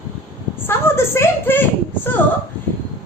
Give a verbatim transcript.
Somehow the same thing. So